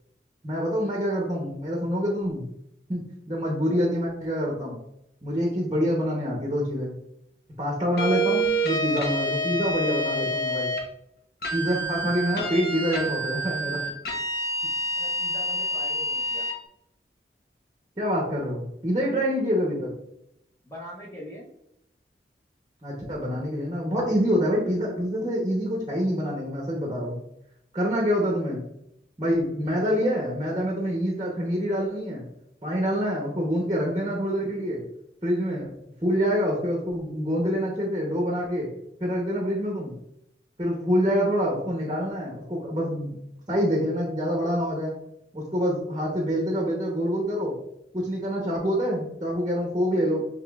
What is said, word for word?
मैं बताऊँ मैं क्या करता हूँ, मेरा सुनोगे तुम? जब मजबूरी आती है मैं क्या करता हूँ, मुझे एक चीज बढ़िया बनाने आती है, दो चीजें। पास्ता बना लेता हूँ, ये पिज्जा बना लेता हूँ, पिज्जा बढ़िया बना लेता हूँ मैं भाई। पिज्जा खा खा के मेरा पेट पिज्जा जैसा हो रहा है मेरा। मैंने पिज्जा कभी ट्राई भी नहीं किया। क्या बात कर रहे हो, पिज्जा ही ट्राई नहीं किया कभी तक? बनाने के लिए। अच्छा, बनाने के लिए ना बहुत इजी होता है भाई, पिज्जा पिज्जा से इजी कुछ है ही नहीं बनाने में, मैं सच बता रहा हूँ। करना क्या होता है तुम्हें भाई, मैदा लिया है, मैदा में तुम्हें ईस्ट खमीरी डालनी है, पानी डालना है, उसको गूंद के रख देना थोड़ी देर के लिए फ्रिज में। फूल जाएगा उसके बाद उसको गूंद लेना अच्छे से डो बना के, फिर रख देना फ्रिज में तुम। फिर फूल जाएगा थोड़ा, उसको निकालना है, उसको बस साइज देख लेना ज्यादा बड़ा ना हो जाए। उसको बस हाथ से बेलते जाओ बेलते जाओ, गोल गोल करो। कुछ नहीं करना, चाकू होता है, चाकू के फोक ले लो।